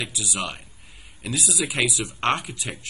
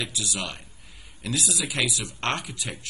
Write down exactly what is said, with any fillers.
design. And this is a case of architecture